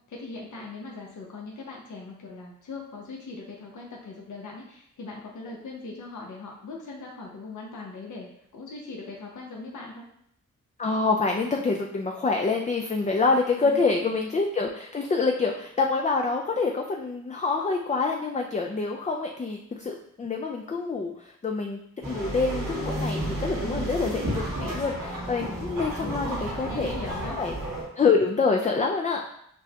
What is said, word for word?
Thế thì hiện tại nếu mà giả sử có những cái bạn trẻ mà, kiểu là, chưa có duy trì được cái thói quen tập thể dục đều đặn ấy, thì bạn có cái lời khuyên gì cho họ để họ bước chân ra khỏi cái vùng an toàn đấy để cũng duy trì được cái thói quen giống như bạn không? Ờ, phải nên tập thể dục để mà khỏe lên đi, mình phải lo đến cái cơ thể của mình chứ, kiểu, thực sự là, kiểu, đọc mấy bài đó có thể có phần nó hơi quá là nhưng mà, kiểu, nếu không ấy thì thực sự nếu mà mình cứ ngủ rồi mình tự ngủ đêm thức mỗi ngày thì rất là đúng là rất là dễ bị đột quỵ luôn. Và mình cũng nên chăm lo cho cái cơ thể Nghe nguy hiểm nó nhỉ? phải ừ, đúng rồi, sợ lắm luôn á.